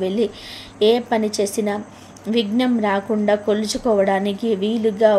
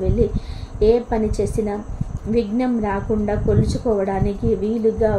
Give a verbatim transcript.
వెళ్ళి ఏ పని చేసినా విఘ్నం రాకుండా కొలుచుకోవడానికి వీలుగా